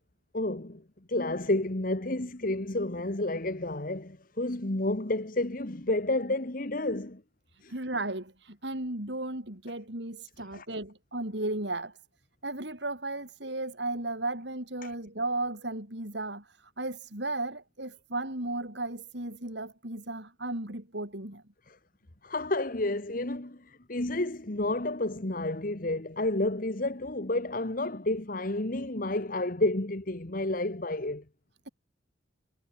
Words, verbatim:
Oh, classic. Nothing screams romance like a guy whose mom texted you better than he does. Right. And don't get me started on dating apps. Every profile says I love adventures, dogs, and pizza. I swear, if one more guy says he loves pizza, I'm reporting him. Yes, you know, pizza is not a personality trait. I love pizza too, but I'm not defining my identity, my life by it.